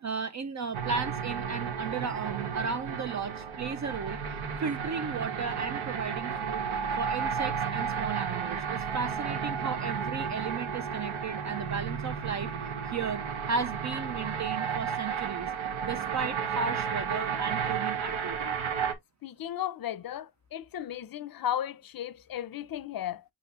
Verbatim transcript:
uh, in uh, plants in and under um, around the lodge plays a role filtering water and providing food for insects and small animals. It's fascinating how every element is connected and the balance of life here has been maintained for centuries despite harsh weather and human activity. Speaking of weather, it's amazing how it shapes everything here.